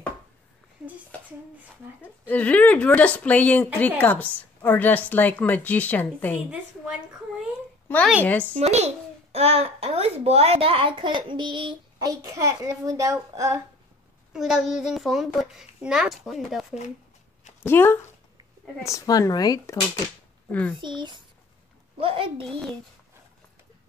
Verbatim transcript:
Just turn this back. We're, we're just playing three okay. cups. Or just like magician thing. See this one coin? Mommy. Yes. Mommy. Uh, I was bored that I couldn't be. I can't live without uh without using phone, but now it's fun without phone. Yeah. Okay. It's fun, right? Okay. Mm. See, what are these?